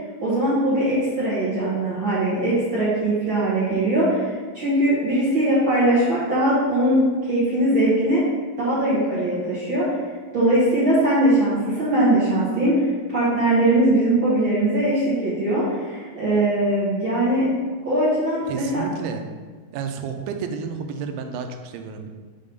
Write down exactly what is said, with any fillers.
O zaman hobi ekstra heyecanlı hâle ekstra keyifli hâle geliyor. Çünkü birisiyle paylaşmak daha onun keyfini, zevkini daha da yukarıya taşıyor. Dolayısıyla sen de şanslısın, ben de şanslıyım. Partnerlerimiz bizim hobilerimize eşlik ediyor. Eee, yani o açıdan mesela Kesinlikle. Yani sohbet edilen hobileri ben daha çok seviyorum.